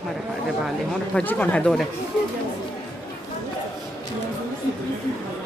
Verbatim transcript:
말해, 내 말해. 오늘 바지건 해도래.